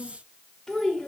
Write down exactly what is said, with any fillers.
Buyurun.